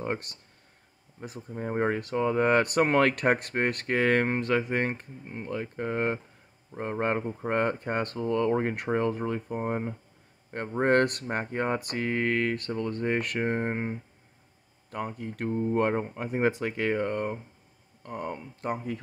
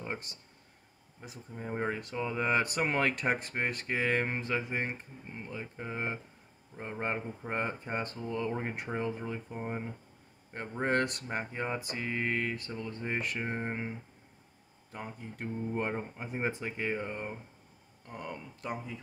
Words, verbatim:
Sucks. Missile Command, we already saw that. Some like text-based games, I think, like uh, uh, Radical Castle, uh, Oregon Trail is really fun. We have Risk, Macchiazzi, Civilization, Donkey Do. I don't. I think that's like a uh, um, Donkey